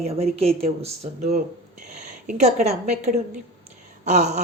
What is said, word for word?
ఎవరికైతే వస్తుందో ఇంకా అక్కడ అమ్మ ఎక్కడుంది? ఆ